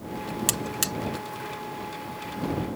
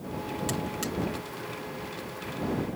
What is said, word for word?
(no speech)